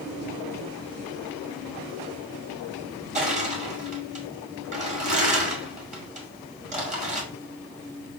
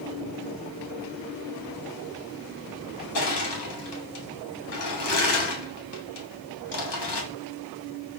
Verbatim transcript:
(no speech)